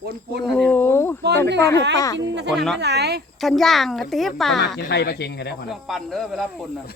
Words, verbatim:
ปนปนโอ้ปนปนให้ป้าปนเนาะกันย่างตีป้ากินไข่ปลาเค็งใครได้คนปั่นเด้อเวลาปนน่ะ